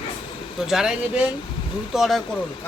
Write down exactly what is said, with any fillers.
তো যারাই নেবেন দ্রুত অর্ডার করুন।